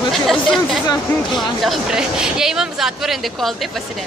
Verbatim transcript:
Dobre, ja imam zatvoren dekolte pa se ne